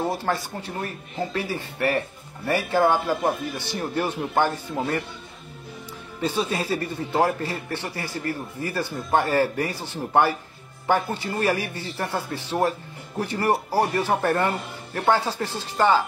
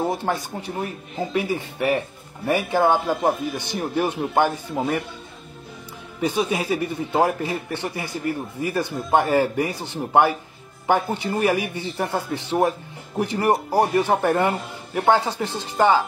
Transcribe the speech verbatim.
outro, mas continue rompendo em fé. Amém? Quero orar pela tua vida, Senhor Deus, meu Pai, nesse momento. Pessoas têm recebido vitória, pessoas têm recebido vidas, meu Pai, é, bênçãos, meu Pai. Pai, continue ali visitando essas pessoas, continue, ó Deus, operando. Meu Pai, essas pessoas que estão